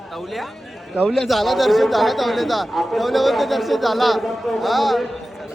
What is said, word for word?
कवल्या कवल्या झाला दर्शन झाला कवल्याचा कवल्यावरती दर्शन झाला हा